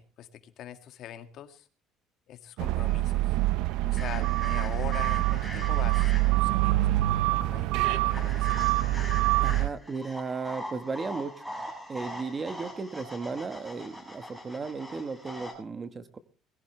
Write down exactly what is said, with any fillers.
pues te quitan estos eventos, estos compromisos. O sea, eh, ahora, ¿cuánto tiempo vas con tus amigos? Ahí en la visita. Ajá, mira, pues varía mucho. Eh, diría yo que entre semana, eh, afortunadamente no tengo como muchas cosas.